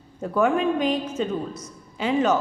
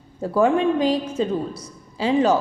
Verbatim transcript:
The government makes the rules and laws.